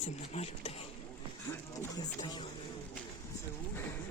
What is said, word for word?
Нема людей. Виздаю.